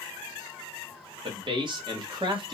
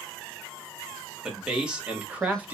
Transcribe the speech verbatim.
But base and crafty